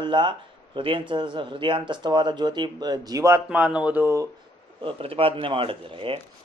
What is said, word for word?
ಅಲ್ಲ, ಹೃದಯಂತ ಹೃದಯಾಂತಸ್ಥವಾದ ಜ್ಯೋತಿ ಜೀವಾತ್ಮ ಅನ್ನುವುದು ಪ್ರತಿಪಾದನೆ ಮಾಡಿದರೆ